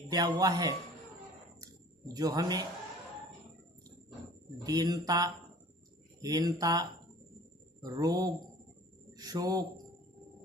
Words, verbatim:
दिया हुआ है जो हमें दीनता, हीनता, रोग, शोक,